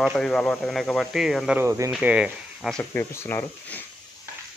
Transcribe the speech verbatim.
తర్వాత ఇవి అలవాటు అయినాయి కాబట్టి అందరూ దీనికే ఆసక్తి చూపిస్తున్నారు.